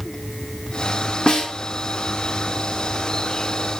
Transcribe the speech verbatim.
(no speech)